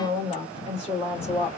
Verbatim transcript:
Helena and Sir Lancelot